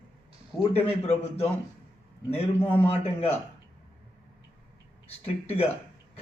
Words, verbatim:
కూటమి ప్రభుత్వం నిర్మోహమాటంగా స్ట్రిక్ట్గా